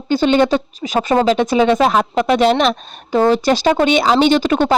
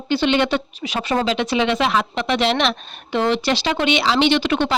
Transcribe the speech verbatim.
কিছুর লেগে তো সবসময় বেটা ছেলের কাছে হাত পাতা যায় না। তো চেষ্টা করি আমি যতটুকু